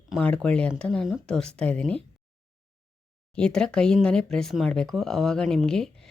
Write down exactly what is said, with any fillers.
ಮಾಡ್ಕೊಳ್ಳಿ ಅಂತ ನಾನು ತೋರಿಸ್ತಾ ಇದ್ದೀನಿ. ಈ ಥರ ಕೈಯಿಂದನೇ ಪ್ರೆಸ್ ಮಾಡಬೇಕು, ಆವಾಗ ನಿಮಗೆ